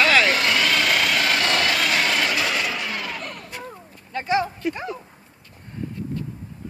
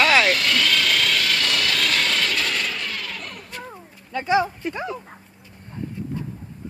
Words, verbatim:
right. Now go, go.